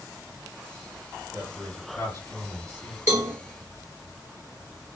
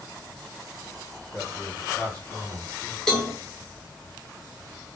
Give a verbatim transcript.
Got the costume.